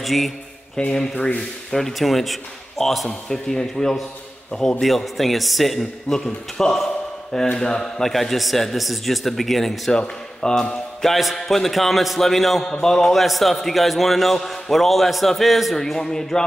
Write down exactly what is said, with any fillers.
G K M three, thirty-two inch, awesome, fifteen inch wheels, the whole deal. This thing is sitting, looking tough. And uh, like I just said, this is just the beginning. So um, guys, put in the comments, let me know about all that stuff. Do you guys want to know what all that stuff is, or you want me to drop